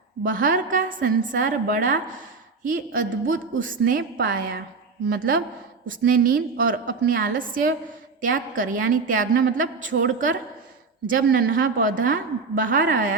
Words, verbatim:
बाहर का संसार बड़ा ही अद्भुत उसने पाया, मतलब उसने नींद और अपनी आलस्य त्याग कर, यानी त्यागना मतलब छोड़कर जब नन्हा पौधा बाहर आया